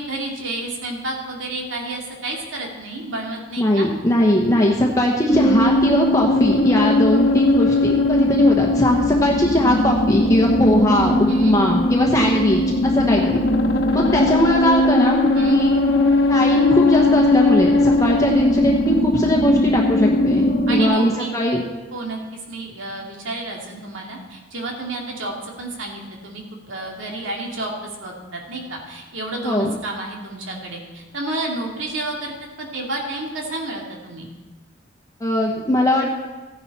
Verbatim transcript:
घरीचे स्वयंपाक वगैरे काही असं काहीच करत नाही, बनवत नाही? नाही नाही नाही सकाळची चहा किंवा कॉफी या दोन तीन गोष्टी कधीतरी होतात. सकाळची चहा कॉफी किंवा पोहा उपमा किंवा सँडविच असं काहीतरी. मग त्याच्यामुळे काय होतं ना की टाईम खूप जास्त असल्यामुळे सकाळच्या दिनचर्येत मी खूप साऱ्या गोष्टी टाकू शकते. आणि मी सकाळी हो नक्कीच मी विचारेल असेल तुम्हाला, जेव्हा तुम्ही आता जॉबचं पण सांगितलं तुम्ही घरी आणि जॉबच बघतात नाही का, एवढं दोनच काम आहे तुमच्याकडे, तर मला नोकरी जेव्हा करतात पण तेव्हा टाइम कसा मिळवता तुम्ही? मला वाटतं